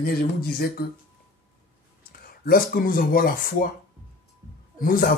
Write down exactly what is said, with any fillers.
Je vous disais que lorsque nous avons la foi, nous avons